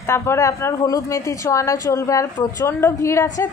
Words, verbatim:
তারপরে আপনার হলুদ মেথি ছোঁয়ানো চলবে। আর প্রচণ্ড ভিড় আছে।